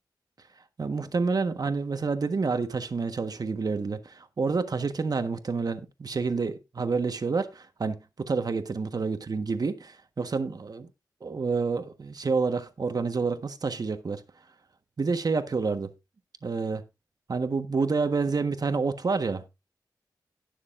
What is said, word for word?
Ya, muhtemelen, hani, mesela dedim ya arıyı taşımaya çalışıyor gibilerdiler. Orada taşırken de, hani, muhtemelen bir şekilde haberleşiyorlar. Hani, bu tarafa getirin, bu tarafa götürün gibi. Yoksa, eee, şey olarak, organize olarak nasıl taşıyacaklar? Bir de şey yapıyorlardı. Eee, hani, bu buğdaya benzeyen bir tane ot var ya.